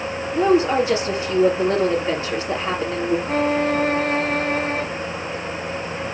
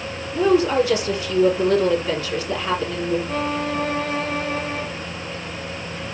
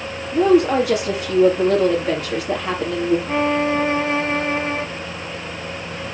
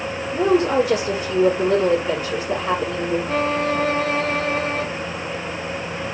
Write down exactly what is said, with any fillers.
Those are just a few of the little adventures that happen in the movie.